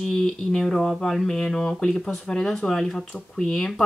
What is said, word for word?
in Europa, almeno quelli che posso fare da sola li faccio qui. Poi